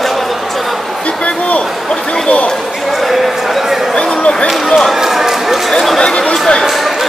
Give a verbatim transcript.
힙 빼고 허리 세우고 배 눌러 배 눌러 배 눌러 이게 뭐 있다.